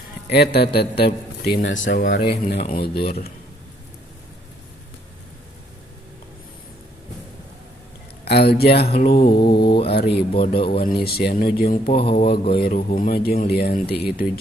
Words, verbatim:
eta tetep tina sawarehna udzur. Al jahlu ari bodo wa nisyanu jeung poho wa ghairuhuma jeung lianti itu